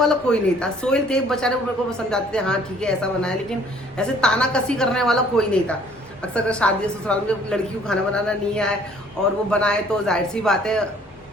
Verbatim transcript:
वाला कोई नहीं था। सोहेल थे बेचारे, मेरे को पसंद आते थे, हाँ ठीक है ऐसा बनाया, लेकिन ऐसे ताना कसी करने वाला कोई नहीं था। अक्सर शादी ससुराल में लड़की को खाना बनाना नहीं आए और वो बनाए तो जाहिर सी बात है